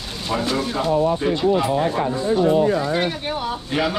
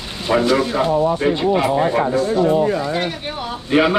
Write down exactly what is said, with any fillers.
换六十。哦，我水果头还敢过。第二